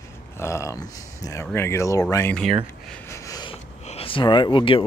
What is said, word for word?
Um, yeah, we're gonna get a little rain here. It's all right. We'll get